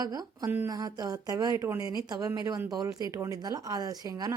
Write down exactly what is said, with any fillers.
ಇವಾಗ ಒಂದು ತವೆ ಇಟ್ಕೊಂಡಿದ್ದೀನಿ. ತವೆ ಮೇಲೆ ಒಂದು ಬೌಲ್ ಇಟ್ಕೊಂಡಿದ್ನಲ್ಲ ಆ ಶೇಂಗಾನ